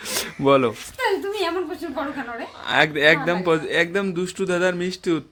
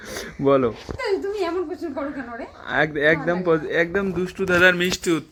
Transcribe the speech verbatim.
বলো তুমি এমন কোশ্চেন করো কেন রে? একদম একদম দুষ্টু দাদার মিষ্টি